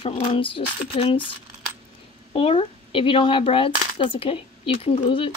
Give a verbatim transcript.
different ones, just depends. Or if you don't have brads, that's okay. You can glue the